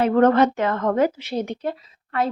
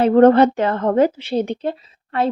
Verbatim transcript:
আইবুড়ো ভাত দেওয়া হবে, তো সেই দিকে আই